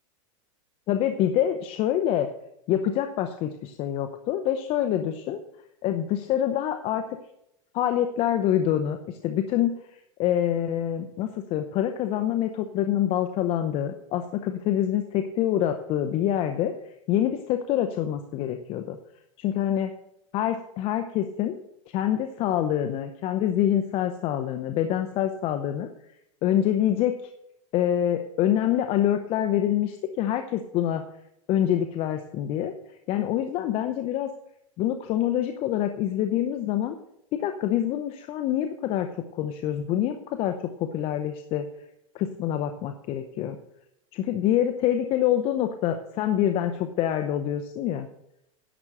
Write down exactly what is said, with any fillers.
Tabii, bir de şöyle, yapacak başka hiçbir şey yoktu ve şöyle düşün, eee, dışarıda artık faaliyetler duyduğunu, işte, bütün, eee, nasıl söyleyeyim, para kazanma metotlarının baltalandığı, aslında kapitalizmin sekteye uğrattığı bir yerde yeni bir sektör açılması gerekiyordu. Çünkü, hani, her herkesin kendi sağlığını, kendi zihinsel sağlığını, bedensel sağlığını önceleyecek, eee, önemli alert'ler verilmişti ki herkes buna öncelik versin diye. Yani, o yüzden bence biraz bunu kronolojik olarak izlediğimiz zaman, "Bir dakika, biz bunu şu an niye bu kadar çok konuşuyoruz, bu niye bu kadar çok popülerleşti?" kısmına bakmak gerekiyor. Çünkü diğeri tehlikeli olduğu nokta, sen birden çok değerli oluyorsun ya.